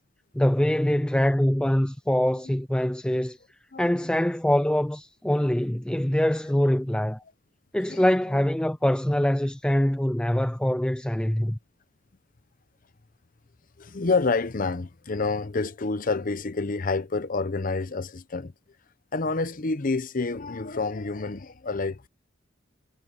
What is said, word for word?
The way they track opens, pause sequences, and send follow ups only if there's no reply. It's like having a personal assistant who never forgets anything. You're right, man. You know, these tools are basically hyper organized assistants. And honestly, they save you from human, uh, like